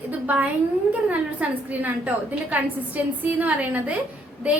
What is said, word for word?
ഇത് ഭയങ്കര നല്ലൊരു സൺസ്ക്രീൻ ആണ് കേട്ടോ. ഇതിന്റെ കൺസിസ്റ്റൻസി എന്ന് പറയുന്നത്